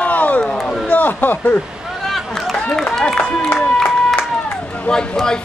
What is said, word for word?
No! No! Right, right.